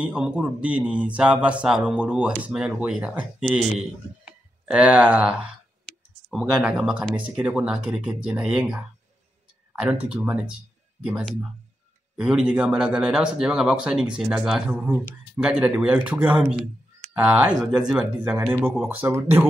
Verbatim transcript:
omukulu dini sava salongoluwa simanya lukoera eh eh omuganda agamba kanesekereko nakerekeje nayenga I don't think you manage gemazima yoyo linyigamba lagala era basajja banga bakusigning sendagano ngajira de bwe yabitugambye ah izo jaziba dizanga nembo ko bakusabudde